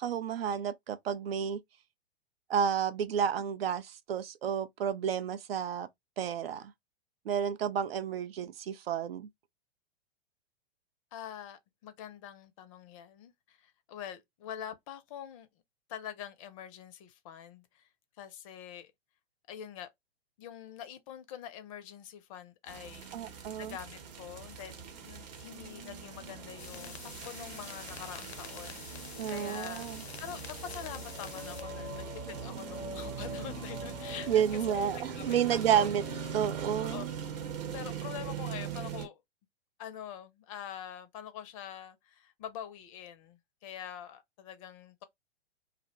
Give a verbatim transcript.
ka humahanap kapag may, ah, biglaang gastos o problema sa pera? Meron ka bang emergency fund? Ah, magandang tanong 'yan. Well, wala pa akong talagang emergency fund kasi ayun nga, yung naipon ko na emergency fund ay Oo. nagamit ko dahil hin hindi naging maganda yung takbo nung mga nakaraang taon. Kaya Ah, pero nagpasalamat naman ako na nakatipid ako nung mga panahon na yun at yun kasi nga, nagamit may ko siya. nagamit, oo. Oo, pero problema ko ngayon paano ko ano, ah, paano ko siya babawiin. Kaya talagang tok